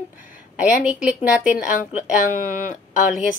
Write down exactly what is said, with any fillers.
Ayan, i-click natin ang, ang all history.